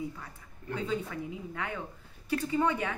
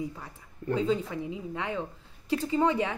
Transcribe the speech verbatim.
nipata. Kwa hivyo nifanye nini nayo? Kitu kimoja